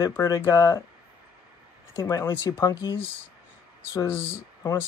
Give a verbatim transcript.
Bitbird I got. I think my only two punkies. This was, I want to